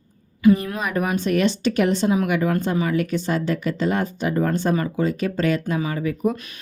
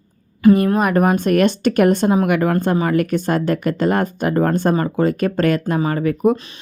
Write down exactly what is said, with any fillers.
ನೀವು ಅಡ್ವಾನ್ಸ್ ಎಷ್ಟು ಕೆಲಸ ನಮಗೆ ಅಡ್ವಾನ್ಸ ಮಾಡಲಿಕ್ಕೆ ಸಾಧ್ಯ ಆಕತ್ತಲ್ಲ ಅಷ್ಟು ಅಡ್ವಾನ್ಸ ಮಾಡ್ಕೊಳ್ಳಿಕ್ಕೆ ಪ್ರಯತ್ನ ಮಾಡಬೇಕು.